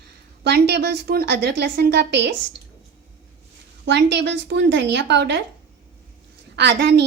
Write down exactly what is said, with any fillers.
one tablespoon अदरक लहसुन का पेस्ट, वन टेबलस्पून धनिया पाउडर, आधा नींबू